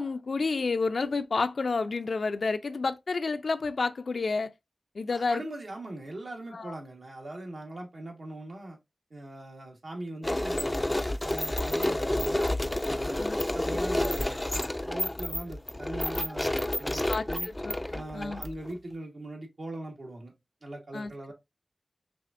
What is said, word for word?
கூடி ஒரு நாள் போய் பார்க்கணும் அப்டின்ற மாரி தான் இருக்கு. இது பக்தர்களுக்குலாம் போய் பார்க்கக்கூடிய இதா தான் இருக்கு. அனுமதி ஆமாங்க. எல்லாருமே போலாங்க. நான் அதாவது நாங்கலாம் இப்ப என்ன பண்ணுவோம்னா, அ சாமி வந்து ஆயிரம் காவடியா வருவாங்க. அ பார்த்தீங்கன்னா, அந்த ரோட்லலாம் அந்த தண்ணிலாம் தெளிச்சு, சாத்தி விட்டுருவாங்க. அ ஆ. அங்க வீட்டுங்களுக்கு முன்னாடி கோலம்லாம் போடுவாங்க. நல்லா ஆ கலர் கலரா. சரி.